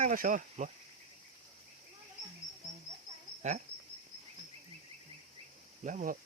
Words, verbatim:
nó sao mà hả nó mà